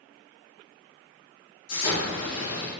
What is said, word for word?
(no speech)